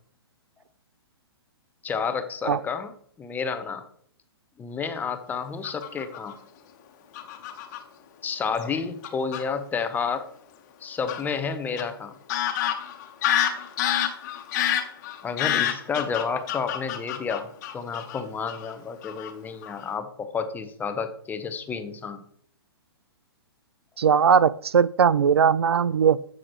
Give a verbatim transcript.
चार अक्षर हाँ। का मेरा नाम, मैं आता हूँ सबके काम। शादी हो या त्योहार, सब में है मेरा काम। अगर इसका जवाब तो आपने दे दिया तो मैं आपको मान जाऊंगा कि भाई नहीं यार, आप बहुत ही ज्यादा तेजस्वी इंसान। चार अक्षर का मेरा नाम, ये